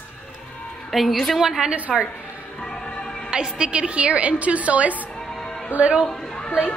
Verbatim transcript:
And using one hand is hard. I stick it here into Zoe's little plate.